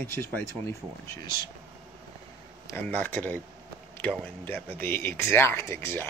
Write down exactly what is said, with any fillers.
inches by twenty-four inches. I'm not going to go in depth with the exact, exact